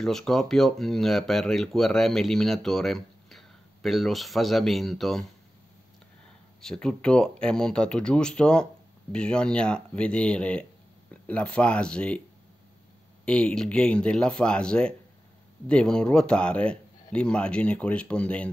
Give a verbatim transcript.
Oscilloscopio per il Q R M eliminatore, per lo sfasamento. Se tutto è montato giusto, bisogna vedere la fase e il gain della fase, devono ruotare l'immagine corrispondente.